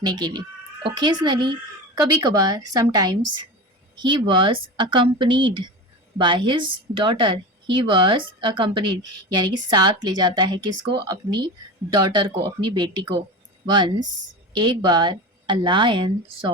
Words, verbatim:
सीखने के लिए. Occasionally, कभी कभार, sometimes, he was accompanied by his daughter. He was accompanied यानी कि साथ ले जाता है किसको? अपनी डॉटर को, अपनी बेटी को. Once, एक बार, a lion saw